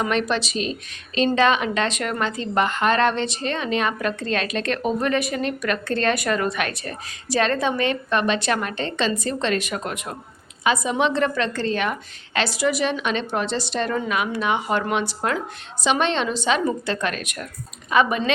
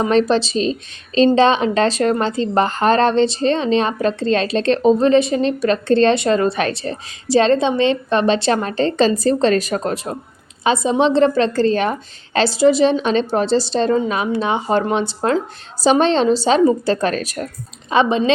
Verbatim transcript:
સમય પછી ઈંડા અંડાશયમાંથી બહાર આવે છે અને આ પ્રક્રિયા એટલે કે ઓવ્યુલેશનની પ્રક્રિયા શરૂ થાય છે, જ્યારે તમે બચ્ચા માટે કન્સીવ કરી શકો છો. આ સમગ્ર પ્રક્રિયા એસ્ટ્રોજન અને પ્રોજેસ્ટેરોન નામના હોર્મોન્સ પણ સમય અનુસાર મુક્ત કરે છે. આ બંને